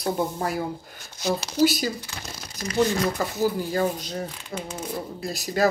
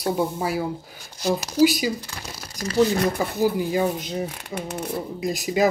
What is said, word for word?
особо в моем вкусе. Тем более мелкоплодный я уже для себя